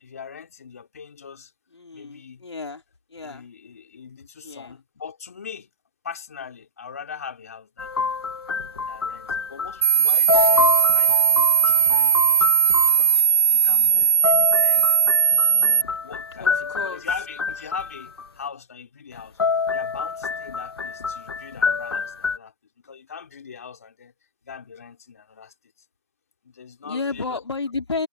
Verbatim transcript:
if you are renting, you are paying just Mm, maybe yeah, a, yeah, a, a little yeah. sum. But to me personally, I'd rather have a house than than renting. But most people, why they rent, why some people choose rentage is because you can move anytime. You know, work can Of take over. If you have course. a if you have a house now, you build a house, you are bound to stay in that place till you build another house in another place because you can't build a house and then you can't be renting in another state. There's not Yeah, really a lot. but but it depends.